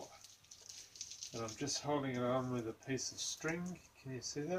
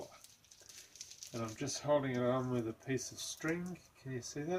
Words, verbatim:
And I'm just holding it on with a piece of string. Can you see that?